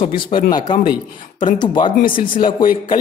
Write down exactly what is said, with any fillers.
बीस पर नाकाम रही, परंतु बाद में सिलसिला को एक